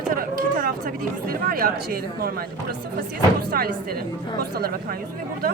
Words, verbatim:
İki tarafta bir de yüzleri var ya akciğeri normalde. Burası facies postalis deri. Postalara bakan yüzü ve burada